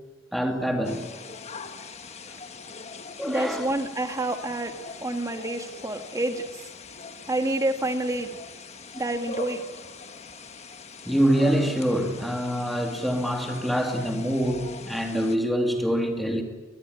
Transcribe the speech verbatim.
palpable. That's one I have had on my list for ages. I need to finally dive into it. You really should. Uh, it's a masterclass in the mood and the visual storytelling.